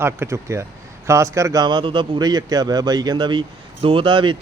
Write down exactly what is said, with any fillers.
ਅੱਕ ਚੁੱਕਿਆ, ਖਾਸ ਕਰ ਗਾਵਾਂ ਤੋਂ ਤਾਂ ਪੂਰਾ ਹੀ ਅੱਕਿਆ ਪਿਆ ਬਾਈ। ਕਹਿੰਦਾ ਵੀ ਦੋ ਤਾਂ ਵੇਚ